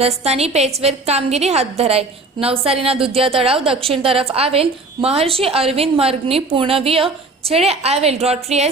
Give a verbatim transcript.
રસ્તાની પેચવર્ક કામગીરી હાથ ધરાઈ। નવસારીના દુધિયા તળાવ દક્ષિણ તરફ આવેલ મહર્ષિ અરવિંદ માર્ગની પૂર્ણવીય છેડે આવેલ રોટરી